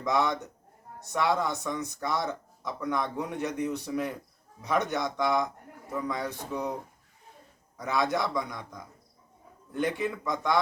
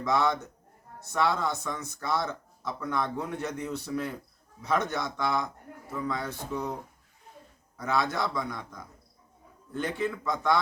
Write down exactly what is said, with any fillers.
बाद सारा संस्कार अपना गुण यदि उसमें भर जाता तो मैं उसको राजा बनाता, लेकिन पता